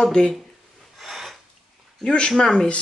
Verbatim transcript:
Już mamy